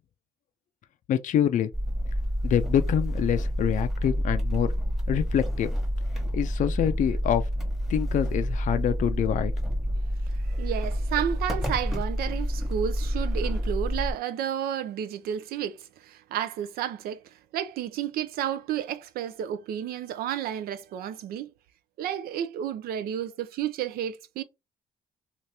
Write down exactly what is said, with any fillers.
Maturely, they become less reactive and more reflective. A society of thinkers is harder to divide. Yes, sometimes I wonder if schools should include la- the digital civics as a subject, like teaching kids how to express their opinions online responsibly. Like it would reduce the future hate speech.